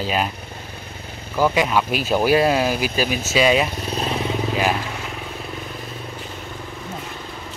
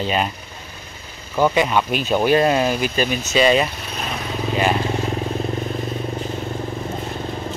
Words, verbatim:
Dạ. Có cái hộp viên sủi vitamin C á. Dạ.